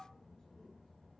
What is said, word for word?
(no speech)